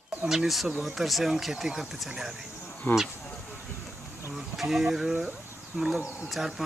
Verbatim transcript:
उन्नीस सौ बहत्तर से हम खेती करते चले आ रहे हैं और फिर मतलब चार पाँच